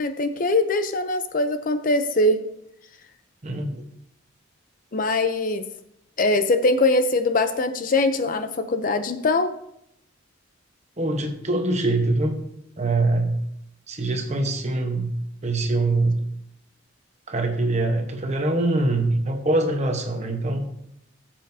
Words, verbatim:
É, tem que ir deixando as coisas acontecer. Uhum. Mas é, você tem conhecido bastante gente lá na faculdade, então? Ou de todo jeito, viu? É, esses dias conheci um, conheci um cara que ele é, tô fazendo um, uma pós-graduação, né? Então,